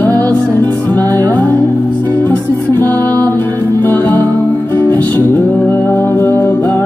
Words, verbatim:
Since my eyes, I see tomorrow, tomorrow, and she will.